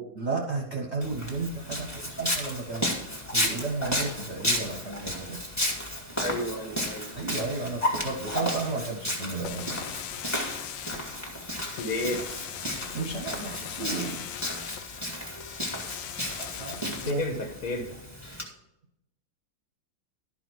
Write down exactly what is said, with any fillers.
لا كان قالوا البنت حاجه حاجه لما كان بيقول لها نمت تقريبا ولا حاجه كده. ايوه ايوه ايوه انا افتكرت بس انا بقى ما بحبش الفيلم ده. ليه؟ مش عارف. فهمتك فهمتك